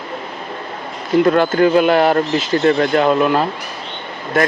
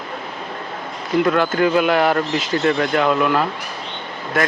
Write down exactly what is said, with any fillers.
কিন্তু রাত্রিবেলায় আর বৃষ্টিতে ভেজা হলো না।